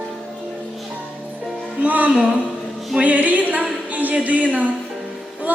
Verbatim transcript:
Мамо, моя рідна і єдина,